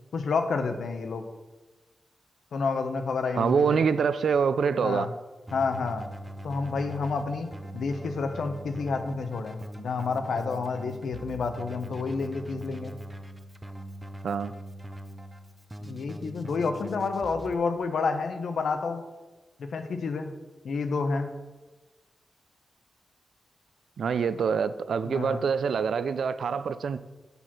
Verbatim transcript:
कुछ लॉक कर देते हैं ये लोग। सुना होगा तुमने, खबर आई हाँ, वो उन्हीं की तरफ से ऑपरेट होगा। हाँ हाँ, तो हम भाई हम अपनी देश की सुरक्षा किसी के हाथ में क्यों छोड़े? जहाँ हमारा फायदा हो, हमारे देश की हित में बात होगी, हम तो वही लेंगे, चीज लेंगे। हाँ, यही चीजें, दो ही ऑप्शन थे हमारे पास, और कोई और कोई बड़ा है नहीं जो बनाता हो डिफेंस की चीजें, यही दो हैं। हाँ ये तो है। तो अब की बार तो ऐसे लग रहा है कि जो अठारह परसेंट